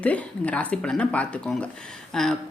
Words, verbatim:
இது நீங்கள் ராசி பலனை பார்த்துக்கோங்க.